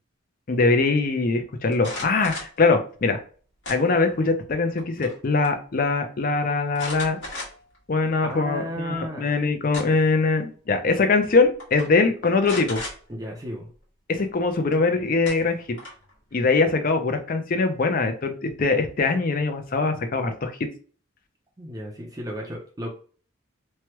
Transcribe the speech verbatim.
Deberíais escucharlo. Ah, claro, mira. ¿Alguna vez escuchaste esta canción que dice la, la, la, la, la, la? When I pour Ah, many go in it. Ya, esa canción es de él con otro tipo. ya, sí, bo. Ese es como su primer eh, gran hit. Y de ahí ha sacado puras canciones buenas. Esto- este, este año y el año pasado ha sacado hartos hits. Ya, sí, sí, lo cacho. Lo,